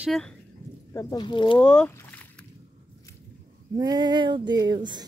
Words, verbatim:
Tá pra voar. Meu Deus.